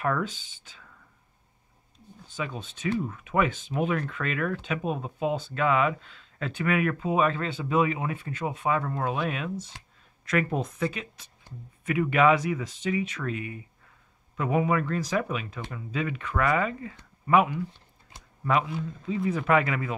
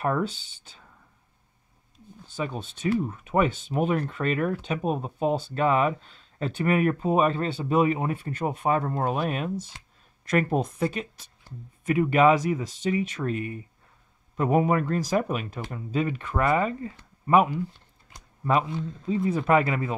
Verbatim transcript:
Karst. Cycles two, twice. Smoldering Crater, Temple of the False God. At two mana of your pool, activate this ability only if you control five or more lands. Tranquil Thicket, Vidugazi, the City Tree. Put a one one green Sapperling token. Vivid Crag, Mountain. Mountain. I believe these are probably going to be the